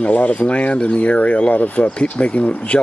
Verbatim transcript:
A lot of land in the area, a lot of uh, people making gel